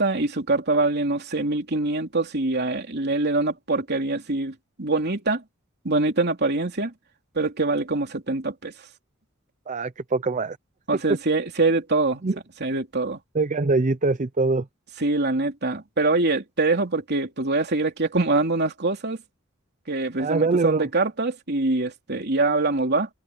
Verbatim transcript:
carta y su carta vale, no sé, mil quinientos y a él le da una porquería así bonita, bonita en apariencia, pero que vale como setenta pesos. Ah, qué poca madre. O sea, sí hay, sí hay de todo, o sea, sí hay de todo. De gandallitas y todo. Sí, la neta. Pero oye, te dejo porque pues voy a seguir aquí acomodando unas cosas que precisamente ah, dale, son bro. de cartas y este, ya hablamos, ¿va?